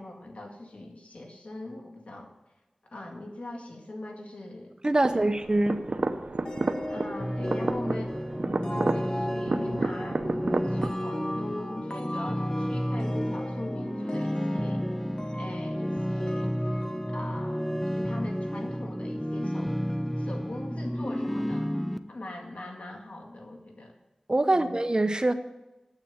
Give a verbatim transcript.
我们到处去写生，我不知道啊，你知道写生吗？就是知道写诗。啊，对，然后我们我们会去拿去广东，就是主要是去看一些少数民族的一些呃一些啊，就是他们传统的一些手手工制作什么的，蛮蛮蛮好的，我觉得。我感觉也是。